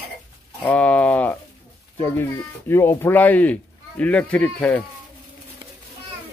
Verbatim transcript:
아, 저기, you apply electric